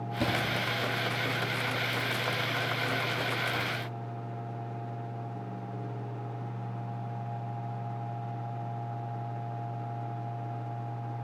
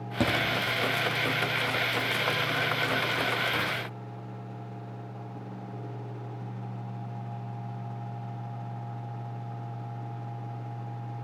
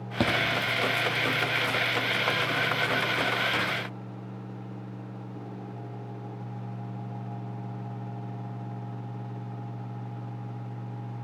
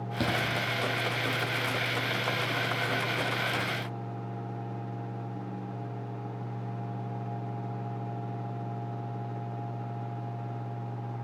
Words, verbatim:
(no speech)